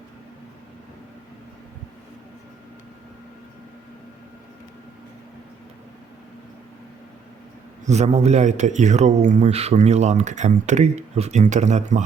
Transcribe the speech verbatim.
Замовляйте ігрову мишу Milang ем три в інтернет-магазині